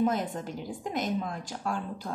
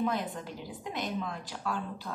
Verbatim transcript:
elma yazabiliriz değil mi? Elma ağacı, armut ağacı.